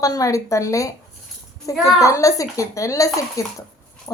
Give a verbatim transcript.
open ಮಾಡಿತ್ತಲ್ಲಿ ಸಿಕ್ಕಿತ್ತು, ಎಲ್ಲ ಸಿಕ್ಕಿತ್ತು ಎಲ್ಲ ಸಿಕ್ಕಿತ್ತು